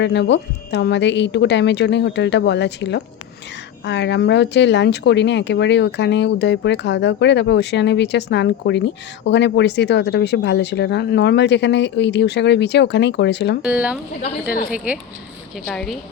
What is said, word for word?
করে নেব। তো আমাদের এইটুকু টাইমের জন্যই হোটেলটা বলা ছিল। আর আমরা হচ্ছে লাঞ্চ করিনি, একেবারেই ওখানে উদয়পুরে খাওয়া দাওয়া করে তারপর ওশিয়ানে বিচে স্নান করিনি। ওখানে পরিস্থিতি অতটা বেশি ভালো ছিল না, নর্মাল যেখানে ওই ঢেউসাগরের বিচে ওখানেই করেছিলাম। বললাম হোটেল থেকে যে গাড়ি